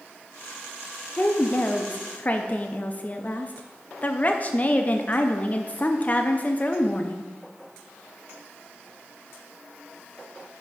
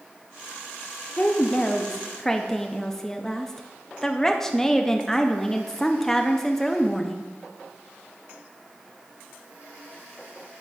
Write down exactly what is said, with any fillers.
"Who knows?" cried Dame Ilse at last. "The wretch may have been idling in some tavern since early morning."